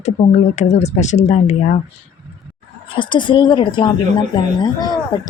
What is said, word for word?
பொங்கல் வைக்கிறது ஒரு ஸ்பெஷல் தான் இல்லையா. ஃபஸ்ட்டு சில்வர் எடுக்கலாம் அப்படின்னு தான் பிளானு. பட்